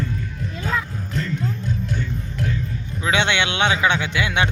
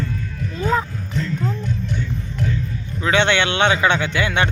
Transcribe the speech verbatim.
ವಿಡಿಯೋದಾಗ ಎಲ್ಲ ರೆಕಾರ್ಡ್ ಆಗತ್ತೆ.